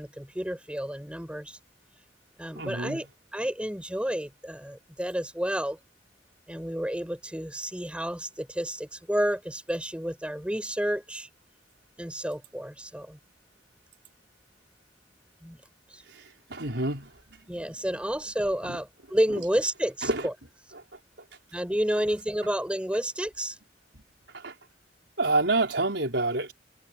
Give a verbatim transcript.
the computer field and numbers. Um, but Mm-hmm. I, I enjoyed uh, that as well. And we were able to see how statistics work, especially with our research and so forth. So, Mm-hmm. yes. And also uh, linguistics course. Now, do you know anything about linguistics? Uh, no, tell me about it.